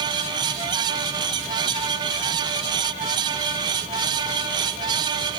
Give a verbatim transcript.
(no speech)